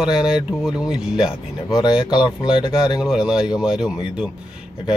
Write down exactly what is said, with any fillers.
പറയാനായിട്ട് പോലും ഇല്ല. പിന്നെ കുറേ കളർഫുള്ളായിട്ട് കാര്യങ്ങൾ പറയാം, നായികമാരും ഇതും ഒക്കെ